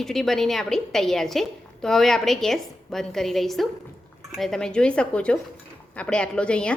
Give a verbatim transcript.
ખીચડી બનીને આપણી તૈયાર છે। તો હવે આપણે ગેસ બંધ કરી લઈશું અને તમે જોઈ શકો છો આપણે આટલો જ અહીંયા